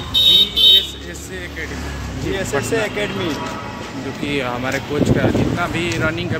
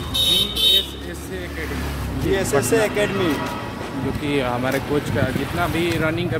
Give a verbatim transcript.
G S S A academy G S S A academy जो कि हमारे coach का जितना भी रनिंग का